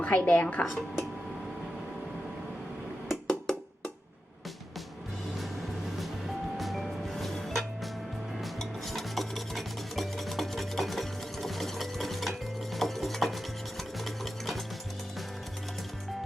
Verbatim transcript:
ไข่แดงค่ะ